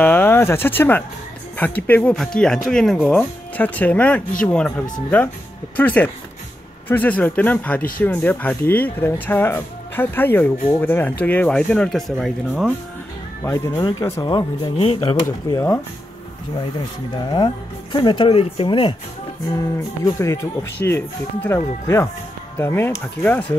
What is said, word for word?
자, 자 차체만 바퀴 빼고 바퀴 안쪽에 있는 거 차체만 이십오만 원 팔고 있습니다. 풀셋 풀셋을 할 때는 바디 씌우는데요. 바디, 그 다음에 차 파, 타이어 요거, 그 다음에 안쪽에 와이드너를 꼈어요. 와이드너 와이드너를 껴서 굉장히 넓어졌고요. 지금 와이드너 있습니다. 풀 메탈로 되기 때문에 음, 이것도 되게 좀 없이 되게 튼튼하고 좋고요. 그 다음에 바퀴가